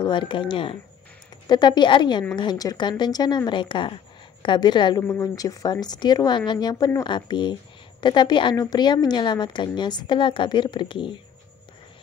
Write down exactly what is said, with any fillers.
keluarganya. Tetapi Aryan menghancurkan rencana mereka. Kabir lalu mengunci Vance di ruangan yang penuh api, tetapi Anupriya menyelamatkannya setelah Kabir pergi.